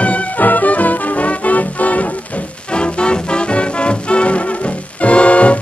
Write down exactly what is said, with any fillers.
(no speech)